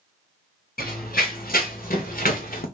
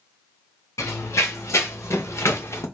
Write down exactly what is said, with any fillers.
(no speech)